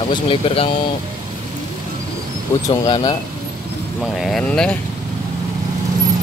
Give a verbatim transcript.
Aku melipir kang ujung kana mengeneh.